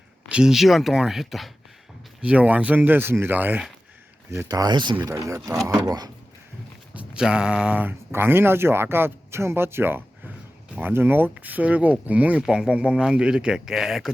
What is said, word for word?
긴 시간 동안 했다. 이제 완성됐습니다. 예, 예, 다 했습니다. 이제 다 하고. 짠, 광이 나죠? 아까 처음 봤죠? 완전 녹슬고 구멍이 뻥뻥뻥 나는데 이렇게 깨끗